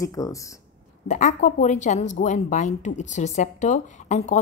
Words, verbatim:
vesicles. The aquaporin channels go and bind to its receptor and cause